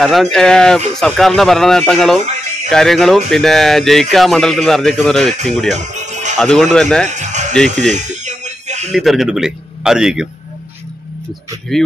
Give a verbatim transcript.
കാരണം സർക്കാരിൻ്റെ ഭരണ നേട്ടങ്ങളും കാര്യങ്ങളും പിന്നെ ജയിക്കാ മണ്ഡലത്തിൽ നിറഞ്ഞിരിക്കുന്ന ഒരു വ്യക്തിയും കൂടിയാണ്. അതുകൊണ്ട് തന്നെ ജയിക്ക് ജയിക്കും. തെരഞ്ഞെടുപ്പില്ലേ ആര് ജയിക്കും?